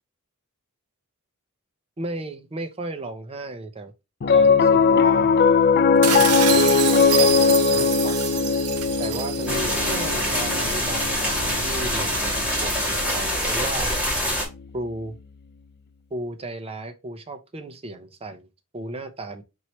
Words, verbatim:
ไม่ ไม่ค่อยร้องไห้ แต่ แต่รู้สึกว่า แต่ว่าจะมีช่วง ตอนอนุบาล ครับ ที่มันเป็นบทเรียนใหม่ เพราะว่าครู ครูใจร้าย ครูชอบขึ้นเสียงใส่ ครูหน้าตา